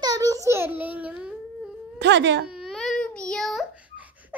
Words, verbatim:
ታዲያ